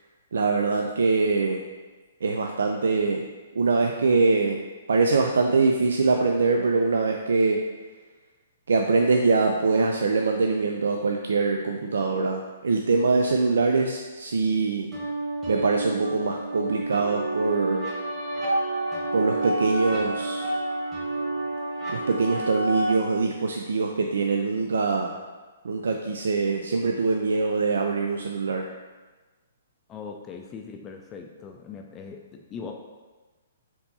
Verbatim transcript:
La verdad que es bastante, una vez que parece bastante difícil aprender, pero una vez que, que aprendes ya puedes hacerle mantenimiento a cualquier computadora. El tema de celulares sí me parece un poco más complicado por, por los pequeños, los pequeños tornillos o dispositivos que tienen. Nunca, nunca quise, siempre tuve miedo de abrir un celular. Ok, sí, sí, perfecto. Me- eh, y vos,